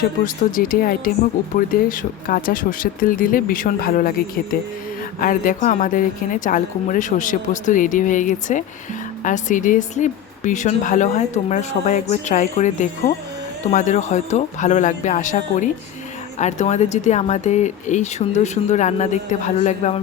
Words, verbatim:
সর্ষে পোস্ত যেটাই আইটেম হোক উপর দিয়ে কাঁচা সর্ষের তেল দিলে ভীষণ ভালো লাগে খেতে। আর দেখো আমাদের এখানে চাল কুমড়োর সর্ষে পোস্ত রেডি হয়ে গেছে, আর সিরিয়াসলি ভীষণ ভালো হয়। তোমরা সবাই একবার ট্রাই করে দেখো, তোমাদেরও হয়তো ভালো লাগবে আশা করি। আর তোমাদের যদি আমাদের এই সুন্দর সুন্দর রান্না দেখতে ভালো লাগবে, আমার